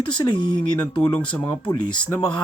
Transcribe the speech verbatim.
Dito sila hihingi ng tulong sa mga pulis na